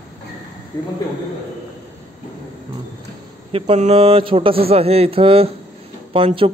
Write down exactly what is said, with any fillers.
हे पण छोटंसंच आहे. इथं पांचोक